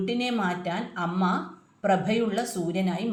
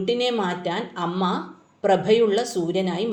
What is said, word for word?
ഇരുട്ടിനെ മാറ്റാൻ അമ്മ പ്രഭയുള്ള സൂര്യനായി